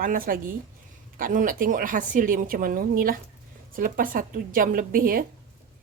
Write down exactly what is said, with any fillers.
panas lagi. Kak Nur nak tengoklah hasil dia macam mana. Inilah selepas satu jam lebih ya.